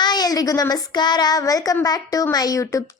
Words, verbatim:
hi ಎಲ್ರಿಗೂ ನಮಸ್ಕಾರ, welcome back to my YouTube